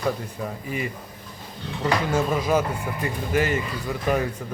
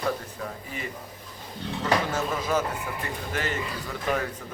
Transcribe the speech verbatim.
І прошу не ображатися тих людей, які звертаються до